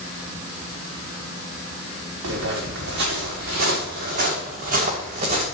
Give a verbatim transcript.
Gracias.